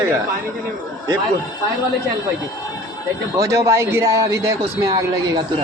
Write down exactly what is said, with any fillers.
एक फायर वाले चल पाएंगे। वो जो बाइक गिराया अभी देख उसमें आग लगेगा तुरंत।